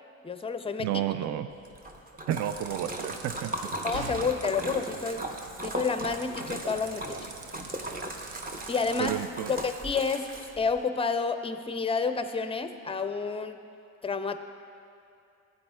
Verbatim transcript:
Yo solo soy metiche. No, no. No, ¿cómo va a ser? No, seguro, te lo juro, sí soy, sí soy la más metiche de todas las metiches. Y además, lo que sí es, he ocupado infinidad de ocasiones a un trauma